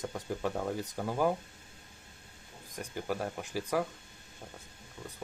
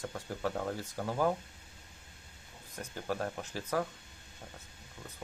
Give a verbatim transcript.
Все поспівпадало, відсканував. Все співпадає по швицах. Зараз